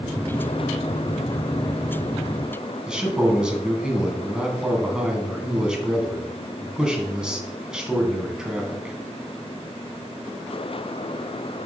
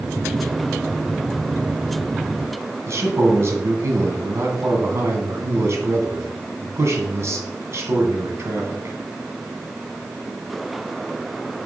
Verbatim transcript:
The shipowners of New England were not far behind their English brethren in pushing this extraordinary traffic.